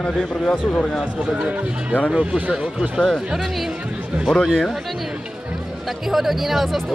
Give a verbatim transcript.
Nevím, protože já jsem z Horňácka, takže já nevím, odkud jste. Odkud jste? Hodonín. Hodonín? Hodonín. Taky Hodonín, ale zase